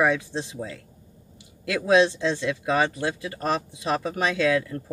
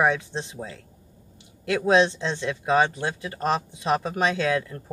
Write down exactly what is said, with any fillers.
drives this way. It was as if God lifted off the top of my head and poured